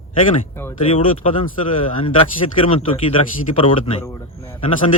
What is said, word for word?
आहे का नाही. तर एवढं उत्पादन सर आणि द्राक्ष शेतकरी म्हणतो की द्राक्ष शेती परवडत नाही, त्यांना संदेश